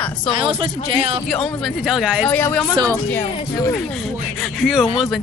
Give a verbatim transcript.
So I almost went to jail. You almost went to jail, guys. Oh yeah, we almost so, went to jail. You almost went